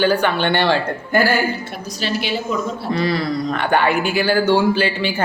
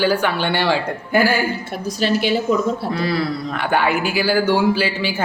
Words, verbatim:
आपल्याला चांगलं नाही वाटत. दुसऱ्याने केलं पोटभर खातो. आता आईने केलं तर दोन प्लेट मी